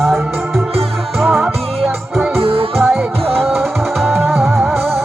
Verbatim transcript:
ขอเพียงให้อยู่ใกล้เธอ